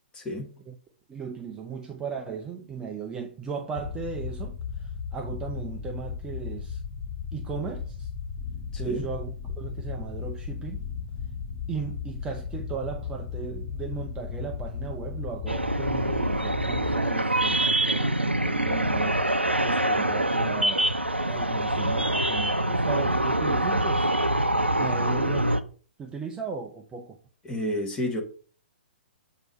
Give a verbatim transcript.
Sí. Y lo utilizo mucho para eso y me ha ido bien. Yo aparte de eso, hago también un tema que es e-commerce. Entonces yo Sí. hago una cosa que se llama dropshipping y, y casi que toda la parte del montaje de la página web lo hago con inteligencia artificial. Les pongo a crear el contenido, les pongo a crear algunas imágenes. Pues para eso lo utilizo y pues me ha ido bien. ¿Te utiliza o, o poco? Eh, sí, yo